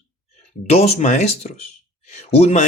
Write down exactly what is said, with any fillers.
dos maestros. Un maestro